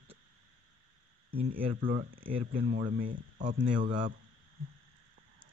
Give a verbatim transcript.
इन airplane airplane mode में of नहीं होगा। आप